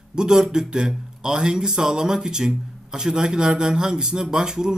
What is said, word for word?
Bu dörtlükte ahengi sağlamak için aşağıdakilerden hangisine başvurulmalıdır?